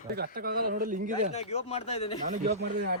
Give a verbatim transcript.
ಅಷ್ಟ ಲಿಂಕ್ ಇದೆ. Give up ಮಾಡ್ತಾ ಇದ್ದೇನೆ ನಾನು ಗಿವ್ ಅಪ್ ಮಾಡ್ತಾ ಇದ್ದೇನೆ.